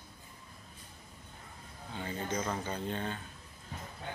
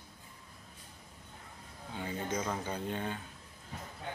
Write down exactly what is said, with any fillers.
Nah, ini dia rangkanya.